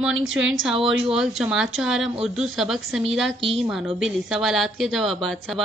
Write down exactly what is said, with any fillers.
Morning students, how are you all. जमात चहारम उर्दू सबक समीरा की मानो बिली सवालात के जवाबात।